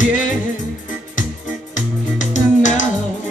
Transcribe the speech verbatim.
Yeah.